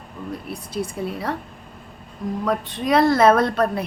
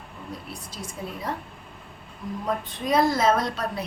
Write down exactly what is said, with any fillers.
इस चीज़ के लिए ना मटेरियल लेवल पर नहीं